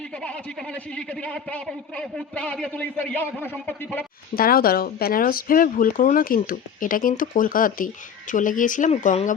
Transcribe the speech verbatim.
দাঁড়াও দাঁড়াও বেনারস ভেবে ভুল করো না কিন্তু, এটা কিন্তু কলকাতাতেই। চলে গিয়েছিলাম গঙ্গা